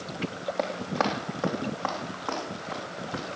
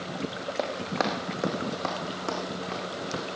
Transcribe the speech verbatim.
(no speech)